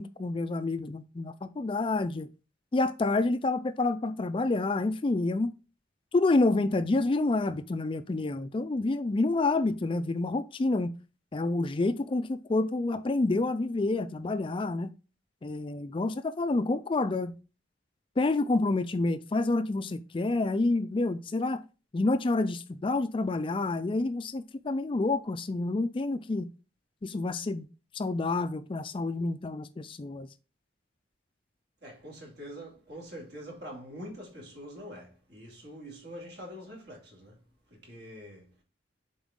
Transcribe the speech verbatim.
com meus amigos na, na faculdade, e à tarde ele estava preparado para trabalhar, enfim, eu, tudo em noventa dias vira um hábito, na minha opinião. Então, vira, vira um hábito, né? Vira uma rotina, um, é o jeito com que o corpo aprendeu a viver, a trabalhar, né? É, igual você está falando, concordo. Perde o comprometimento, faz a hora que você quer, aí, meu, sei lá, de noite é hora de estudar ou de trabalhar, e aí você fica meio louco, assim, eu não entendo que isso vai ser saudável para a saúde mental das pessoas. É, com certeza, com certeza para muitas pessoas não é. E isso, isso a gente está vendo os reflexos, né? Porque